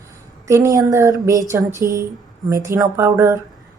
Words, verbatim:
તેની અંદર બે ચમચી મેથીનો પાવડર,